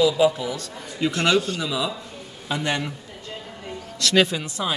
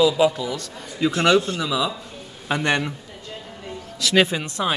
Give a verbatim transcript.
bottles, you can open them up and then sniff inside.